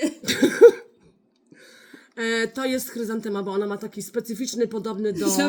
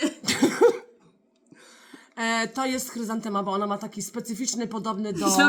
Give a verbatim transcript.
E, to jest chryzantema, bo ona ma taki specyficzny, podobny do...